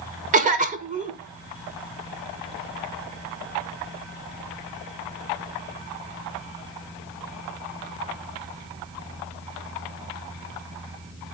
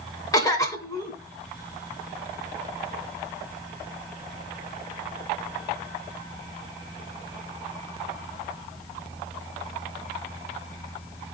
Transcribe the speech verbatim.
(no speech)